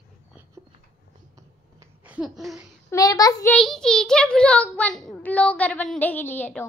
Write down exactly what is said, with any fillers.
मेरे पास यही चीज है ब्लॉग बन ब्लॉगर बनने के लिए। तो